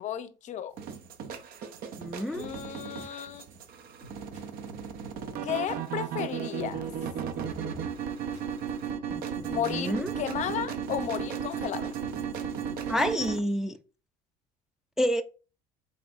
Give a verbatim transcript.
Wojciu. ¿Mm? ¿Qué preferirías? ¿Morir ¿Mm? quemada o morir congelada? Ay, eh,